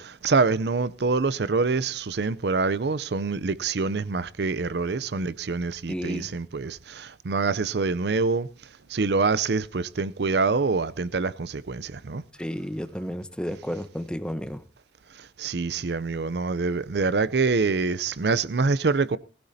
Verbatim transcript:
Sabes, no todos los errores suceden por algo, son lecciones más que errores, son lecciones y te Sí, dicen pues no hagas eso de nuevo, si lo haces pues ten cuidado o atenta a las consecuencias, ¿no? sí, yo también estoy de acuerdo contigo, amigo. Sí, sí, amigo, no, de, de verdad que es- me has, me has hecho recordar